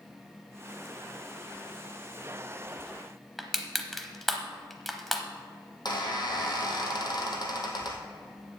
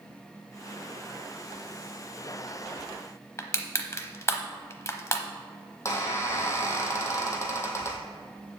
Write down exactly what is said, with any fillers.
(no speech)